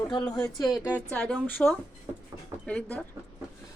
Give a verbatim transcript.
total হয়েছে এটা চার অংশ,